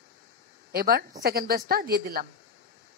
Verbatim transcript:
এবার সেকেন্ড বেসটা দিয়ে দিলাম।